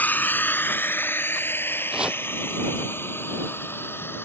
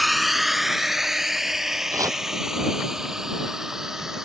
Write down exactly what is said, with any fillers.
(no speech)